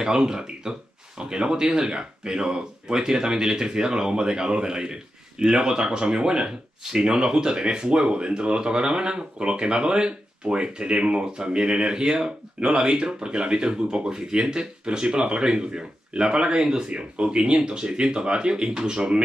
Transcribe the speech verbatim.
calor un ratito, aunque luego tienes el gas, pero puedes tirar también de electricidad con la bomba de calor del aire. Luego otra cosa muy buena, si no nos gusta tener fuego dentro de la autocaravana, con los quemadores, pues tenemos también energía, no la vitro, porque la vitro es muy poco eficiente, pero sí por la placa de inducción. La placa de inducción con quinientos, seiscientos vatios, incluso